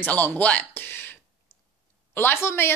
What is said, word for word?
along the way. Life of me